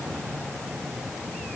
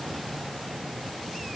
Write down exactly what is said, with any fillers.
(no speech)